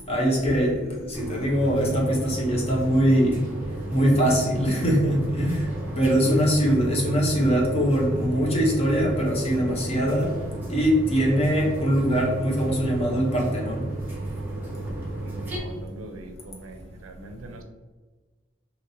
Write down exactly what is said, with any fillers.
Ay, es que, si te digo, esta pista sí ya está muy, muy fácil. Pero es una ciudad, es una ciudad con mucha historia, pero así demasiada. Y tiene un lugar muy famoso llamado el Partenón.